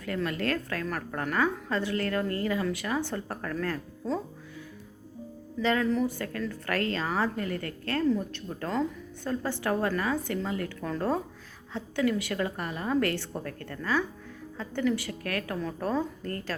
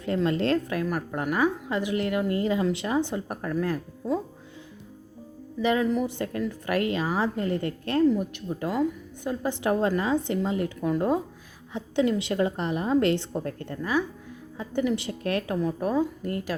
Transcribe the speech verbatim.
ಫ್ಲೇಮಲ್ಲಿ ಫ್ರೈ ಮಾಡ್ಕೊಳ್ಳೋಣ. ಅದರಲ್ಲಿರೋ ನೀರು ಅಂಶ ಸ್ವಲ್ಪ ಕಡಿಮೆ ಆಗಬೇಕು. ಒಂದೆರಡು ಮೂರು ಸೆಕೆಂಡ್ ಫ್ರೈ ಆದಮೇಲೆ ಇದಕ್ಕೆ ಮುಚ್ಚಿಬಿಟ್ಟು ಸ್ವಲ್ಪ ಸ್ಟವನ್ನು ಸಿಮ್ಮಲ್ಲಿ ಇಟ್ಕೊಂಡು ಹತ್ತು ನಿಮಿಷಗಳ ಕಾಲ ಬೇಯಿಸ್ಕೋಬೇಕು. ಇದನ್ನು ಹತ್ತು ನಿಮಿಷಕ್ಕೆ ಟೊಮೊಟೊ ನೀಟಾಗಿ